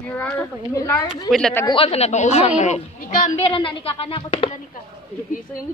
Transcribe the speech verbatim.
Wait, lataguan sa natong usang. Ika, ambera na, nika ka na, ko sila nika.